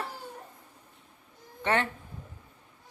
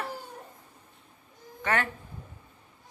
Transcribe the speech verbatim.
काय